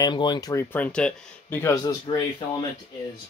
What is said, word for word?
I am going to reprint it because this gray filament is